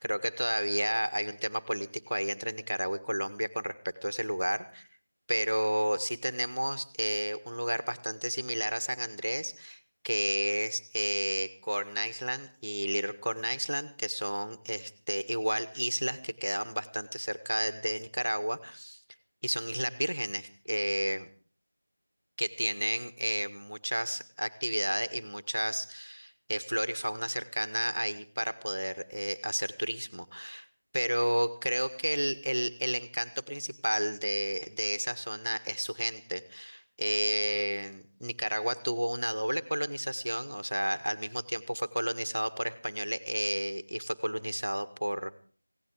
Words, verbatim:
Creo que todavía hay un tema político ahí entre Nicaragua y Colombia con respecto a ese lugar, pero sí tenemos eh, un lugar bastante similar a San Andrés, que es eh, Corn Island y Little Corn Island, que son este, igual islas que quedan bastante cerca de, de Nicaragua y son islas vírgenes. Eh, que tienen eh, muchas actividades y muchas eh, flora y fauna cercana ahí para poder eh, hacer turismo. Pero creo que el, el- el encanto principal de, de esa zona es su gente. Eh, Nicaragua tuvo una doble colonización, o sea, al mismo tiempo fue colonizado por españoles eh, y fue colonizado por